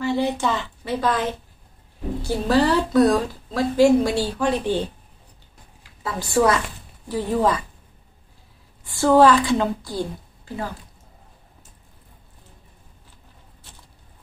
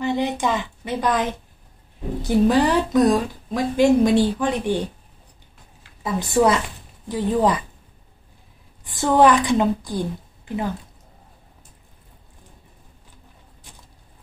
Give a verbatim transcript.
มาเด้อจ้ะบ๊ายบายกินเมิดมือเมิดเว้นมื้อนี้ฮอลิเดย์ตำซั่วยั่วๆซั่วขนมจีนพี่น้อง